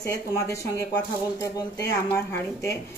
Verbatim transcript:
তোমাদের সঙ্গে কথা বলতে বলতে আমার হাঁড়িতে